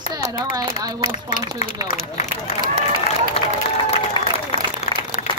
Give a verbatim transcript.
Said, all right, I will sponsor the bill with you.